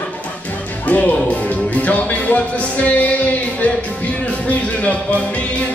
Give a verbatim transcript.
Whoa, he taught me what to say. The computer's freezing up on me.